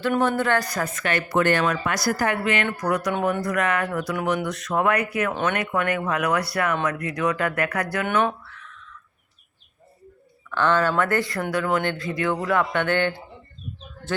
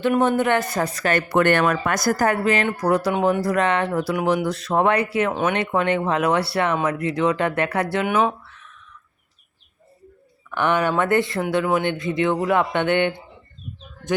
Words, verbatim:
নতুন বন্ধুরা সাবস্ক্রাইব করে আমার পাশে থাকবেন। পুরাতন বন্ধুরা নতুন বন্ধু সবাইকে অনেক অনেক ভালোবাসা আমার ভিডিওটা দেখার জন্য। আর আমাদের সুন্দরবনের ভিডিওগুলো আপনাদের